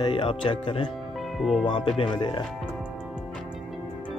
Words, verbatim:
आप चेक करें, वो वहाँ पे भी हमें दे रहा है।